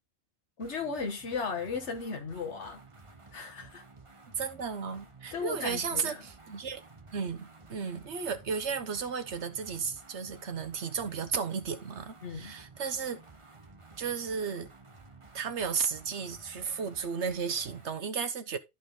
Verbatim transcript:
我觉得我很需要哎、欸，因为身体很弱啊。真的哦，因为我觉得像是有些，嗯嗯，因为有有些人不是会觉得自己就是可能体重比较重一点嘛，嗯，但是就是他没有实际去付诸那些行动，应该是觉